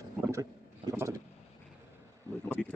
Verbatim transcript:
Thank you.